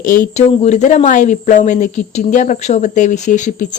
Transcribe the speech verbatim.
ഏറ്റവും ഗുരുതരമായ വിപ്ലവമെന്ന് quit India പ്രക്ഷോഭത്തെ വിശേഷിപ്പിച്ച